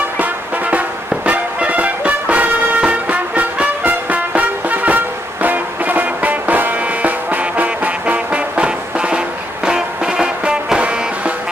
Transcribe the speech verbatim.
(no speech)